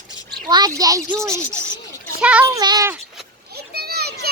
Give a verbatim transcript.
What did you tell me?